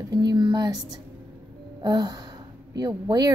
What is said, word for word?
then you must uh, be aware